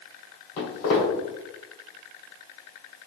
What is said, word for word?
(no speech)